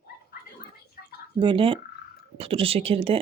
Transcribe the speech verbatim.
Böyle pudra şekeri de